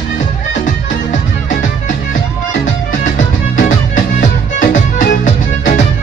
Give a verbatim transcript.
(no speech)